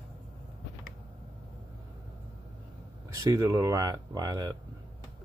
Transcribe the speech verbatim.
I see the little light light up.